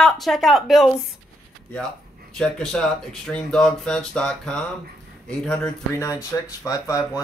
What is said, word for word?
out, check out Bill's. Yeah, check us out, extreme dog fence dot com, eight hundred, three nine six, five five one.